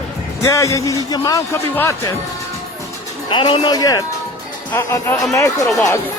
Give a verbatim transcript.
Yeah, your, your, your mom could be watching. I don't know yet. I, I, I'm asking her to watch.